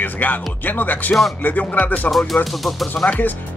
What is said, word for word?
arriesgado, lleno de acción. Le dio un gran desarrollo a estos dos personajes